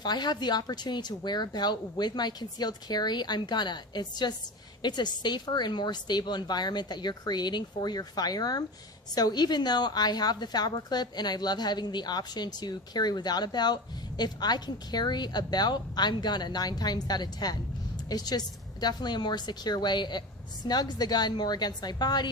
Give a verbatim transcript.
If I have the opportunity to wear a belt with my concealed carry, I'm gonna. It's just, it's a safer and more stable environment that you're creating for your firearm. So even though I have the Fabric Clip and I love having the option to carry without a belt, if I can carry a belt, I'm gonna, nine times out of ten. It's just definitely a more secure way. It snugs the gun more against my body.